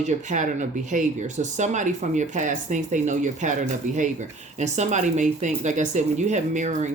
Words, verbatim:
your pattern of behavior. So somebody from your past thinks they know your pattern of behavior. And somebody may think, like I said, when you have mirroring